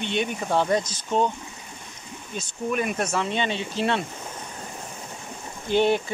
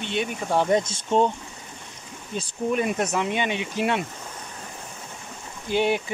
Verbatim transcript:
ये भी किताब है जिसको ये स्कूल इंतज़ामिया ने यकीनन ये एक